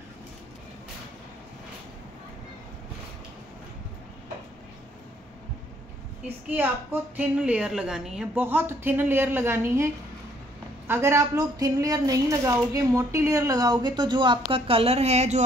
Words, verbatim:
इसकी आपको thin layer लगानी है, बहुत थिन लेयर लगानी है। अगर आप लोग थिन लेयर नहीं लगाओगे, मोटी लेयर लगाओगे तो जो आपका कलर है, जो